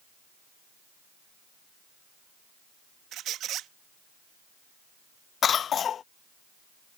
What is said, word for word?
(no speech)